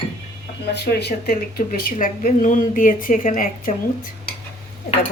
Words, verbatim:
আপনার সরিষার তেল একটু বেশি লাগবে। নুন দিয়েছি এখানে এক চামচ। এটা